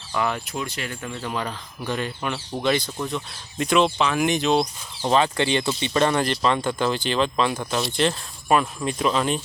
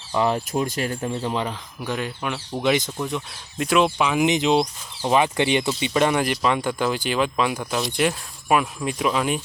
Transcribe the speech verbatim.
આ છોડ છે એટલે તમે તમારા ઘરે પણ ઉગાડી શકો છો। મિત્રો પાનની જો વાત કરીએ તો પીપળાના જે પાન થતા હોય છે એવા જ પાન થતા હોય છે, પણ મિત્રો આની